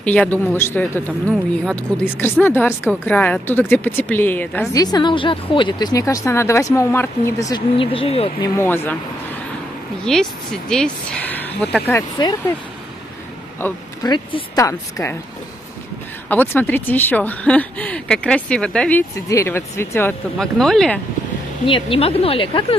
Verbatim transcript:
И я думала, что это там, ну, и откуда? Из Краснодарского края, оттуда, где потеплее, да? А здесь она уже отходит. То есть, мне кажется, она до восьмого марта не доживет, мимоза. Есть здесь вот такая церковь протестантская. А вот смотрите еще, как красиво, да, видите, дерево цветет, магнолия. Нет, не магнолия, как называется?